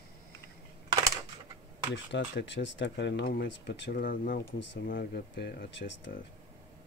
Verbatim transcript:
Deci toate acestea care n-au mers pe celălalt n-au cum să meargă pe acesta.